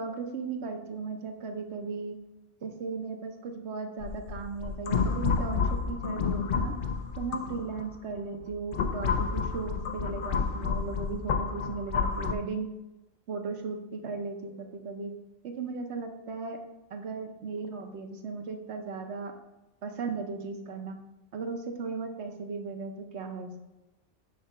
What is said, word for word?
Photography भी करती हूँ मैं जब कभी-कभी, जैसे मेरे पास कुछ बहुत ज़्यादा काम नहीं होता या फिर इंटर्नशिप नहीं चल रही होती ना, तो मैं फ्रीलांस कर लेती हूँ। फ़ोटोग्राफ़ी शूट्स पे चले जाती हूँ, लोगों की फ़ोटो खींचने चले जाती हूँ, वेडिंग फ़ोटोशूट भी कर लेती हूँ कभी-कभी। क्योंकि मुझे ऐसा लगता है अगर मेरी हॉबी है जिसमें मुझे इतना ज़्यादा पसंद है जो चीज़ करना, अगर उससे थोड़े बहुत पैसे भी मिल रहे हैं तो क्या है इसमें?